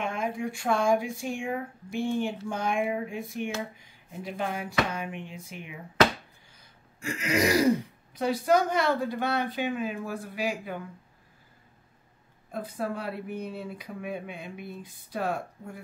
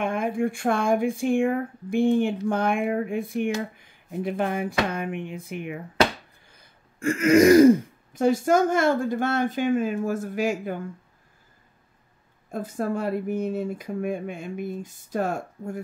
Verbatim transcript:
Your tribe is here. Being admired is here. And divine timing is here. So somehow the divine feminine was a victim of somebody being in a commitment and being stuck with a